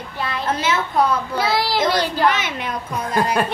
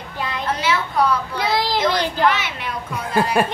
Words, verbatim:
A male call, but it was my male call that I